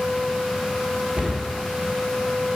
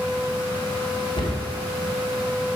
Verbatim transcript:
(no speech)